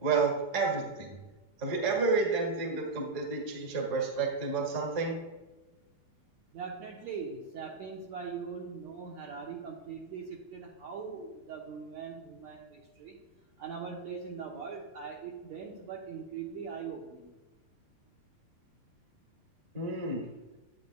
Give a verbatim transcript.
Well, everything. Have you ever read anything that completely changed your perspective on something? Definitely, Sapiens by Yuval Noah Harari completely shifted how the human human history and our place in the world. I, it dense but incredibly eye-opening. Hmm.